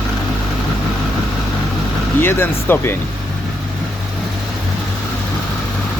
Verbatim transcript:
Jeden stopień.